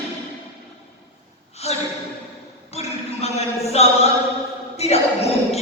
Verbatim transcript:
Hari perkembangan zaman tidak mungkin